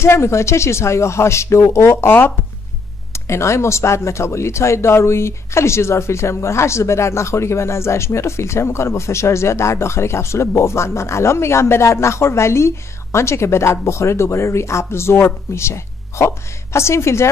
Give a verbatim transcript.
تر میکنه چه چیزهایی؟ هاش دو او آب، انای مثبت، متابولیت های دارویی، خیلی چیزا رو فیلتر میکنه. هر چیز به درد نخوری که به نظرش میاد رو فیلتر میکنه با فشار زیاد در داخل کپسول بوون. من الان میگم به درد نخور، ولی آنچه که به درد بخوره دوباره ری ابزورب میشه. خب پس این فیلتر